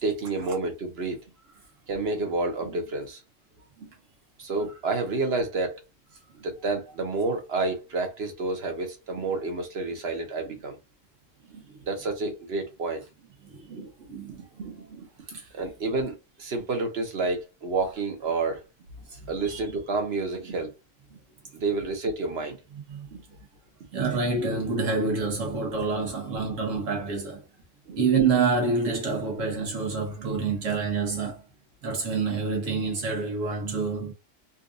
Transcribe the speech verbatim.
taking a moment to breathe can make a world of difference. So I have realized that, that that the more I practice those habits, the more emotionally resilient I become. That's such a great point. And even simple routines like walking or uh, listening to calm music help. They will reset your mind. Yeah, right. Uh, good habits uh, support a long long term practice. Uh, even the real test of a patient shows up during challenges. Uh, that's when everything inside you want to